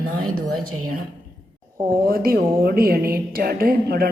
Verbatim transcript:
നന്നായി ദുആ ചെയ്യണം. ഓതി ഓടി എണീറ്റാണ്ട് ഇങ്ങോട്ട്